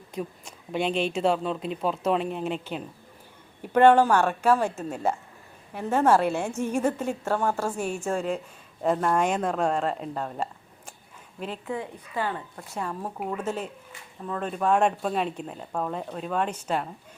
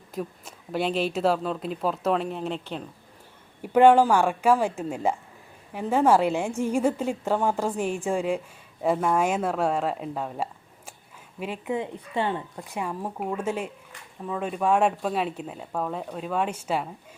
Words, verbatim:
വിളിക്കും. അപ്പോൾ ഞാൻ ഗേറ്റ് തുറന്നു കൊടുക്കും, ഇനി പുറത്ത് പോകണമെങ്കിൽ അങ്ങനെയൊക്കെയാണ്. ഇപ്പോഴവളെ മറക്കാൻ പറ്റുന്നില്ല. എന്താണെന്നറിയില്ല, ഞാൻ ജീവിതത്തിൽ ഇത്രമാത്രം സ്നേഹിച്ച ഒരു നായ എന്ന് പറഞ്ഞാൽ വേറെ ഉണ്ടാവില്ല. ഇവരൊക്കെ ഇഷ്ടമാണ്, പക്ഷെ അമ്മ കൂടുതൽ നമ്മളോട് ഒരുപാട് അടുപ്പം കാണിക്കുന്നില്ല. അപ്പോൾ അവളെ ഒരുപാട് ഇഷ്ടമാണ്.